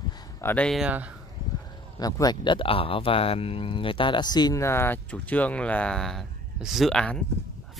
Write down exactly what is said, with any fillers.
Ở đây là quy hoạch đất ở và người ta đã xin chủ trương là dự án